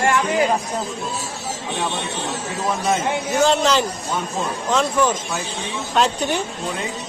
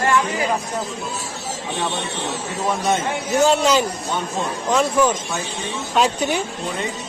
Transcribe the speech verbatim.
আমি আবার একটু zero one nine zero one nine one four one four five three five three four eight